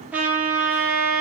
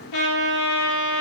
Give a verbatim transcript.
(no speech)